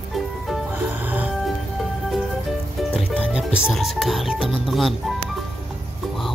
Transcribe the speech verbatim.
Wah, teritanya besar sekali teman-teman.